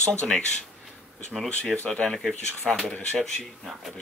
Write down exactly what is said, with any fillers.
stond er niks. Dus Marussi heeft uiteindelijk eventjes gevraagd bij de receptie. Nou, hebben